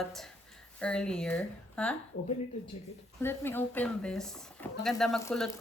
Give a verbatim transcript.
earlier. Huh? Open it and check it. Let me open this. Maganda magkulot